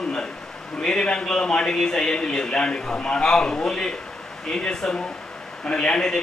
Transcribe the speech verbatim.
ఉన్నది. ఇప్పుడు వేరే బ్యాంకులలో మార్టిగేజ్ అయ్యేది లేదు, ల్యాండ్ ఓన్లీ ఏం చేస్తాము, మన ల్యాండ్ అయితే